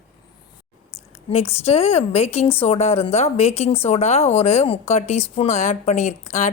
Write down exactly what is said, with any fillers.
next baking soda இருந்தால் baking soda ஒரு முக்கால் டீஸ்பூன் ஆட் பண்ணி ஆட்